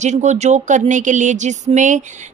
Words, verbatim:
जिनको जोक करने के लिए, जिसमें